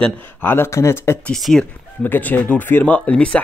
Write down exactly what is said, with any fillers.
على قناه التيسير. ما كتشاهدوا الفيرما المساحه